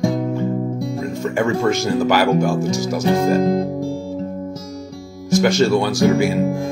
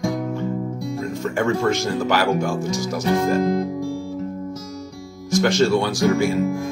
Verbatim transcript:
For every person in the Bible Belt that just doesn't fit. Especially the ones that are being